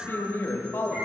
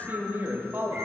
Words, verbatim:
See you near and follow me.